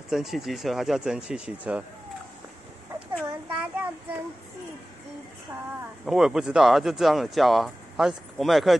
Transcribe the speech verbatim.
蒸汽机车，它叫蒸汽汽车。为什么它叫蒸汽机车？我也不知道，它就这样的叫啊。它我们也可以。